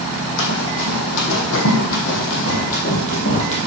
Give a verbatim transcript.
(no speech)